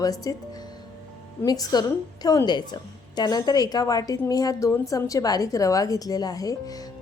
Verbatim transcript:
व्यवस्थित मिक्स करून ठेवून द्यायचं। त्यानंतर एका वाटीत मी ह्या दोन चमचे बारीक रवा घेतलेला आहे।